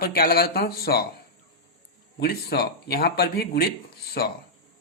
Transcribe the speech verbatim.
पर क्या लगा देता हूँ सौ, गुणित सौ, यहाँ पर भी गुणित सौ।